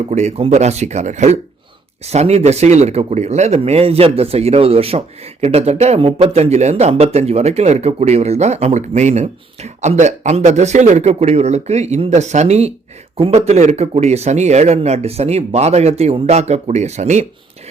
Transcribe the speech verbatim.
இருக்கக்கூடிய கும்பராசிக்காரர்கள் சனி திசையில் இருக்கக்கூடியவர்கள், இந்த மேஜர் திசை இருபது வருஷம் கிட்டத்தட்ட முப்பத்தஞ்சுலேருந்து ஐம்பத்தஞ்சு வரைக்கும் இருக்கக்கூடியவர்கள் தான் நம்மளுக்கு மெயின். அந்த அந்த திசையில் இருக்கக்கூடியவர்களுக்கு இந்த சனி, கும்பத்தில் இருக்கக்கூடிய சனி, ஏழன் நாட்டு சனி, பாதகத்தை உண்டாக்கக்கூடிய சனி